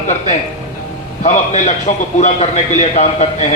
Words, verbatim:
करते हैं, हम अपने लक्ष्यों को पूरा करने के लिए काम करते हैं।